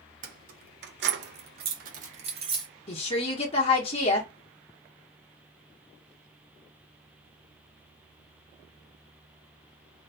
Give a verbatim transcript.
Be sure you get the high chia.